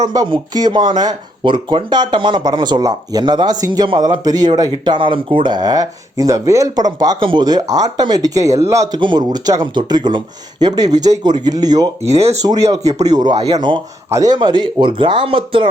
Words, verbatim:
ரொம்ப முக்கியமான ஒரு கொண்டாட்டமான படம்னு சொல்லலாம். என்னதான் சிங்கம் அதெல்லாம் பெரிய விட ஹிட் ஆனாலும் கூட இந்த வேல் படம் பார்க்கும்போது ஆட்டோமேட்டிக்காக எல்லாத்துக்கும் ஒரு உற்சாகம் தொற்றிக்கொள்ளும். எப்படி விஜய்க்கு ஒரு கில்லியோ, இதே சூர்யாவுக்கு எப்படி ஒரு அயனோ, அதே மாதிரி ஒரு கிராமத்தில்